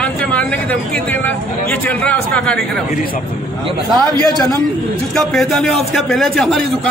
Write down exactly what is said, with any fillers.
जान से मारने की धमकी देना, ये चल रहा है उसका कार्यक्रम। साहब ये जन्म जिसका पैदा नहीं हुआ उसके पहले से हमारी दुकान